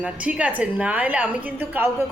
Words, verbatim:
না ঠিক আছে, না এলে আমি কিন্তু কাউকে